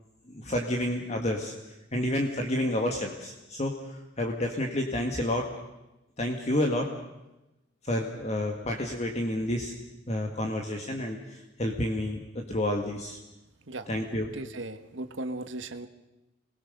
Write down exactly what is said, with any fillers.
forgiving others, and even forgiving ourselves. So I would definitely thanks a lot, thank you a lot for uh, participating in this uh, conversation and helping me through all this. Yeah, Thank you. it is a good conversation.